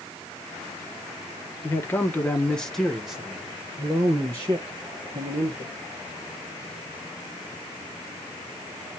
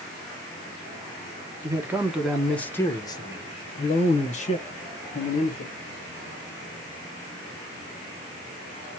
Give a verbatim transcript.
He had come to them mysteriously, alone in a ship and an infant.